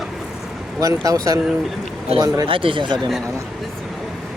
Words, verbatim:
one thousand two hundred. Ah, ito yung sinasabi mo, ano?